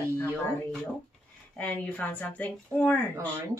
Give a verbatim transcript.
amarillo. And you found something orange. Orange.